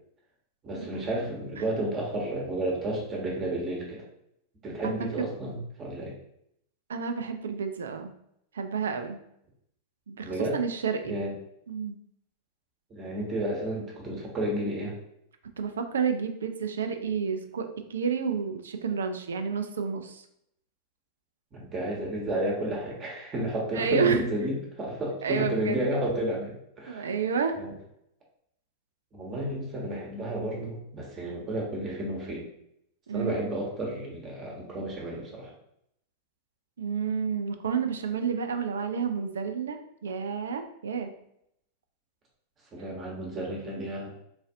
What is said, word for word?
بس مش عارف الوقت متأخر، ما جربتهاش قبل كده بالليل كده. انت بتحب انا البيتزا بحب اصلا ولا ايه؟ انا بحب البيتزا، اه بحبها قوي، خصوصا بجد؟ الشرقي. يعني مم. يعني انت اساسا كنت بتفكري تجيبي ايه؟ كنت بفكر اجيب بيتزا شرقي سجق كيري وتشيكن رانش، يعني نص ونص. انت عايزه بيتزا عليها كل حاجه نحط لها ايوه. البيتزا دي كل اللي ايوه انت بجد. بتبيعي حط لها عليها. ايوه. والله بص انا بحبها برضو، بس يعني باكلها كل فين وفين. بس انا بحب مم. اكتر المكرونه بشاميل بصراحه. مم. مكرونه بشاميل بقى ولو عليها موتزاريلا، ياه ياه. السلام على الموتزاريلا دي.